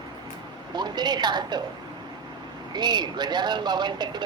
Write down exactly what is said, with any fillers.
कोणतरी सांगतं की गजानन बाबांच्याकडे